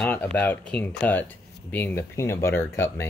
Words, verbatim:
not about King Tut being the peanut butter cup man.